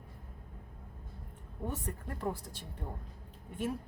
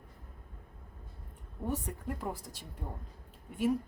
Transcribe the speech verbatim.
Усик не просто чемпіон. Він